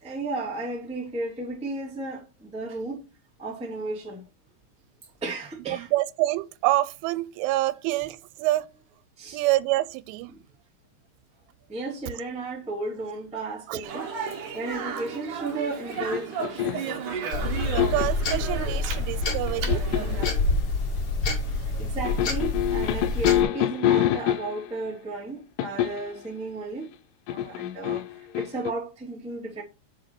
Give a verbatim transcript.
Uh, yeah, I agree. Creativity is uh, the root of innovation. But the strength often uh, kills uh, curiosity. Yes, children are told don't ask enough, when education should uh, encourage questions. Because question leads to discovery. Exactly, and uh, creativity is not about uh, drawing or uh, singing only, uh, and uh, it's about thinking different.